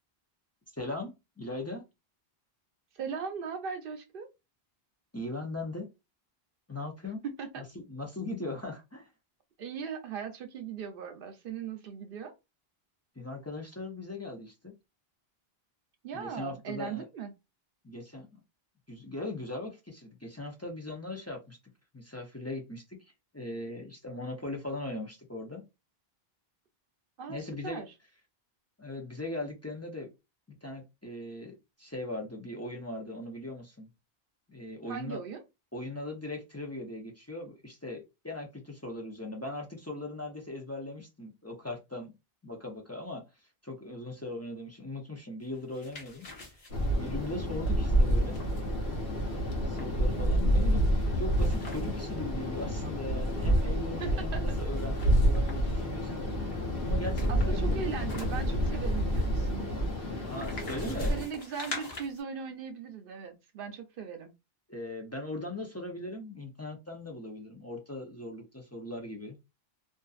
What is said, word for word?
Selam İlayda. Selam, ne haber Coşku? İyi benden de. Ne yapıyorsun? Nasıl nasıl gidiyor? İyi, hayat çok iyi gidiyor bu aralar. Senin nasıl gidiyor? Dün arkadaşlar bize geldi işte. Geçen Ya, hafta da eğlendin mi? geçen güz- evet, güzel vakit geçirdik. Geçen hafta biz onlara şey yapmıştık. Misafirliğe gitmiştik. Ee, işte Monopoly falan oynamıştık orada. Aa, Neyse bize süper. evet, bize geldiklerinde de bir tane e, şey vardı, bir oyun vardı. Onu biliyor musun? E, Hangi oyunun, oyun? oyunun adı direkt trivia diye geçiyor. İşte genel kültür soruları üzerine. Ben artık soruları neredeyse ezberlemiştim o karttan baka baka ama çok uzun süre oynadığım için unutmuşum. Bir yıldır oynamıyordum. Birbirimize sorduk işte böyle soruları falan. Ne bileyim, çok basit çocuk işi gibi aslında yani. Hem eğlenirken nasıl öğreneceğiz falan diye düşünüyorsun. Ama gerçekten Aslında çok de eğlenceli. Ben çok severim biliyor musun? ha, öyle mi? Seninle güzel bir quiz oyunu oynayabiliriz, evet. Ben çok severim. Ee, ben oradan da sorabilirim, internetten de bulabilirim. Orta zorlukta sorular gibi.